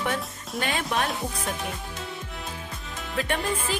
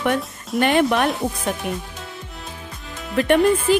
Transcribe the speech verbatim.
पर नए बाल उग सकें। Vitamin C